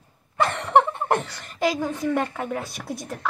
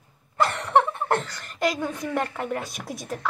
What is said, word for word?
Evet Muhsin Berkay biraz şakacıdır.